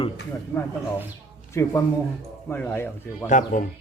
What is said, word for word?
มาต้องเอาซื้อความมูมาหลายเอาซื้อความครับผม